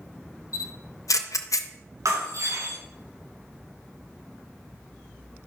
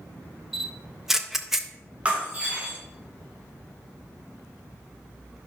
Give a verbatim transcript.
(no speech)